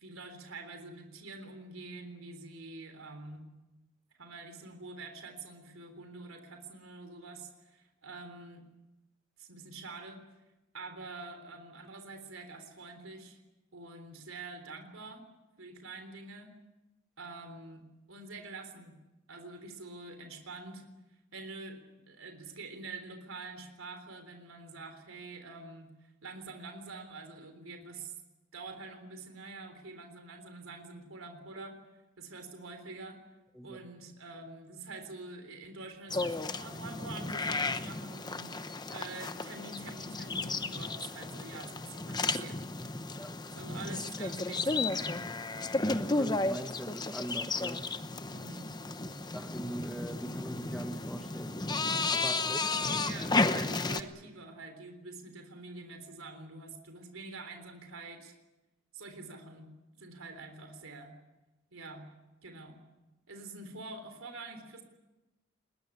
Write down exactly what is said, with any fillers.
wie Leute teilweise mit Tieren umgehen, wie sie ähm, haben ja nicht so eine hohe Wertschätzung für Hunde oder Katzen oder sowas. Ähm, ist ein bisschen schade, aber ähm, andererseits sehr gastfreundlich und sehr dankbar für die kleinen Dinge ähm, und sehr gelassen. Also wirklich so entspannt. Wenn du, das geht in der lokalen Sprache, wenn man sagt, hey, ähm, langsam, langsam, also irgendwie etwas dauert halt noch ein bisschen, naja, okay, langsam, langsam, dann sagen sie Pola, Pola, das hörst du häufiger. Und ähm, das ist halt so in Deutschland so, ja. Zresztą to jest takie duża jeszcze to nach den Technologien vorstellen. Effektiver halt, du bist mit der Familie mehr zusammen, du hast, du hast weniger Einsamkeit, solche Sachen sind halt einfach sehr, ja, genau. Es ist ein vor, vorrangig Christ